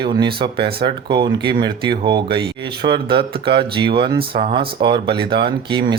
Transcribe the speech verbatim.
उन्नीस सौ पैंसठ को उनकी मृत्यु हो गई। केशवर दत्त का जीवन साहस और बलिदान की